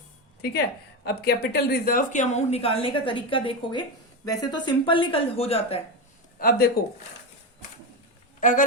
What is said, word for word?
ठीक है। अब कैपिटल रिजर्व की अमाउंट निकालने का तरीका देखोगे, वैसे तो सिंपल निकल हो जाता है। अब देखो, अगर